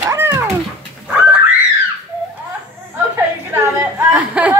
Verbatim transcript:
Okay, you can have it.